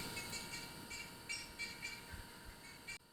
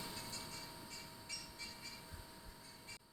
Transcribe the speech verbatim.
(no speech)